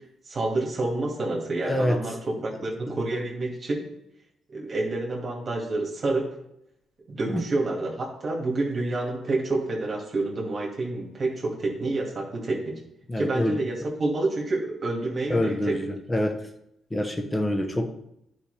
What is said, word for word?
Saldırı savunma sanatı, yani adamlar Evet. topraklarını koruyabilmek için e, ellerine bandajları sarıp dövüşüyorlardı. Hatta bugün dünyanın pek çok federasyonunda Muay Thai'nin pek çok tekniği yasaklı teknik. Ki Evet, bence de öl- yasak olmalı çünkü öldürmeye yönelik öldürücü. teknik. Evet. Gerçekten öyle. Çok